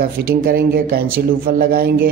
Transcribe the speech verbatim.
Fitting करेंगे, cancel ऊपर लगाएंगे।